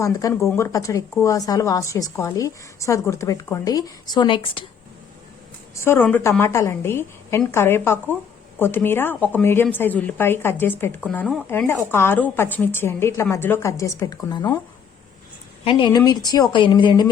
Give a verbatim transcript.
అందుకని గోంగూర పచ్చడి ఎక్కువ సార్లు వాష్ చేసుకోవాలి. సో అది గుర్తుపెట్టుకోండి. సో నెక్స్ట్ సో రెండు టమాటాలండి అండ్ కరివేపాకు, కొత్తిమీర, ఒక మీడియం సైజ్ ఉల్లిపాయ కట్ చేసి పెట్టుకున్నాను అండ్ ఒక ఆరు పచ్చిమిర్చి అండి ఇట్లా మధ్యలో కట్ చేసి పెట్టుకున్నాను అండ్ ఎండుమిర్చి ఒక ఎనిమిది ఎండుమిర్చి